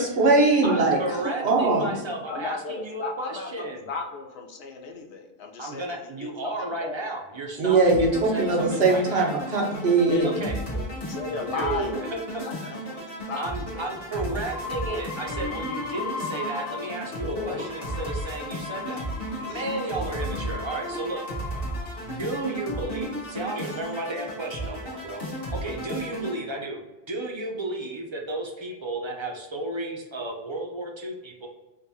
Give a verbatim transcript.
Explain, I'm like, come on. Myself. I'm asking you a question. I'm not stop him from saying anything. I'm just I'm saying gonna, you are right now. You're yeah, you're talking at the same time. I can't hear you. Okay. Say a lie. I'm, I'm correcting it. I said, well, you didn't say that. Let me ask you a question instead of saying you said that. Man, y'all are immature. All right, so look. Do you believe? Tell me, remember my damn question. Okay, do you believe? I do. Do you believe that those people that have stories of World War Two people